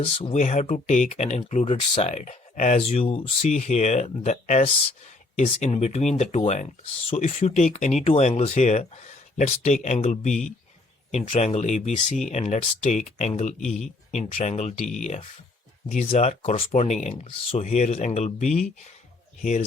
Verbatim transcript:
we have to take an included side. As you see here, the S is in between the two angles. So if you take any two angles here, let's take angle B in triangle A B C, and let's take angle E in triangle D E F. These are corresponding angles. So here is angle B, here is